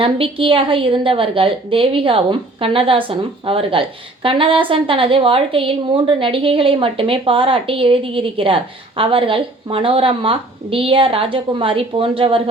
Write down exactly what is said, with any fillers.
நம்பிக்கையாக இருந்தவர்கள் தேவிகாவும் கண்ணதாசனும் அவர்கள். கண்ணதாசன் தனது வாழ்க்கையில் மூன்று நடிகைகளை மட்டுமே பாராட்டி எழுதியிருக்கிறார். அவர்கள் மனோரமா, டி ஆர் ராஜகுமாரி போன்றவர்கள்